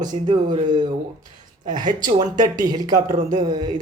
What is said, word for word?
சேர்ந்து ஒரு H one thirty helicopter வந்து